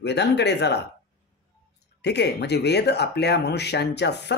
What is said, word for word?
वेदांकडे चला. ठीक आहे, म्हणजे वेद आपल्या मनुष्यांच्या सर्व